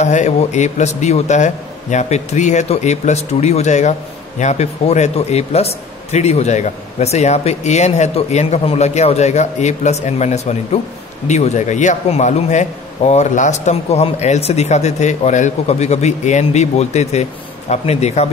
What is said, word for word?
है वो ए plus D होता है। यहाँ पे थ्री है तो ए प्लस टू डी हो जाएगा, यहाँ पे फोर है तो ए प्लस थ्री डी हो जाएगा। वैसे यहाँ पे ए एन है तो ए एन का फॉर्मूला क्या हो जाएगा, ए plus N minus one into D हो जाएगा। ये आपको मालूम है। और लास्ट टर्म को हम एल से दिखाते थे और एल को कभी कभी ए एन भी बोलते थे, आपने देखा भी।